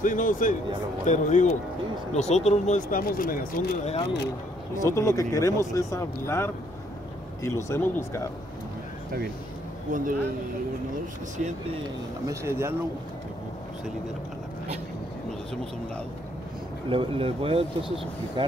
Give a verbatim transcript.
Sí, no sé, pero digo, nosotros no estamos en negación de algo. Nosotros lo que queremos es hablar y los hemos buscado. Está bien. Cuando el gobernador se siente en la mesa de diálogo, se libera para la calle. Nos hacemos a un lado. Le, les voy a entonces explicar.